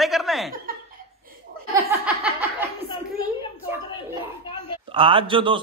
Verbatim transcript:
करना है। आज जो दोस्त